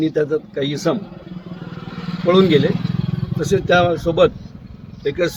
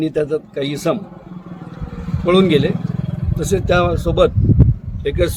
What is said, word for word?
त्याच्यात काही इसम पळून गेले. तसेच त्यासोबत एक